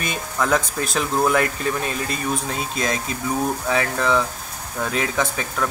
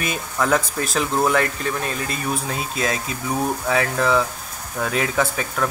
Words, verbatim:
अलग special grow light के लिए मैंने एलईडी यूज़ नहीं किया है कि ब्लू एंड रेड का स्पेक्ट्रम